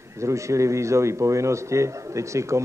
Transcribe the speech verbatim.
zrušili vízové povinnosti, teď si kom